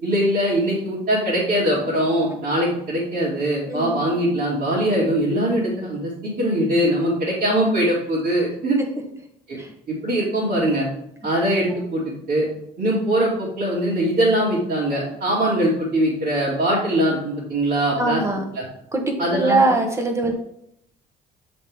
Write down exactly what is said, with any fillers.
இல்ல, இல்ல இன்னைக்கு விட்டா கிடைக்காது அப்புறம். நாளைக்கு கிடைக்காது. வா ம். வாங்கிடலாம். காலியாயிடும். எல்லாரும் எடுக்குறாங்க. சீக்கிரம் எடு. நமக்கு கிடைக்காம போயிட போது. எப் எப்படி இருக்கோம் பாருங்க. அத எடுத்து போட்டுக்கிட்டு, இன்னும் போற போக்குல வந்து இந்த இதெல்லாம் வித்தாங்க. சாமான்கள் கொட்டி வைக்கிற பாட்டில்லாம் இருக்கும் பார்த்தீங்களா? ஆமா. பிளாஸ்டிக்ல. குட்டி குட்டியா அதெல்லாம் சிலது வந்து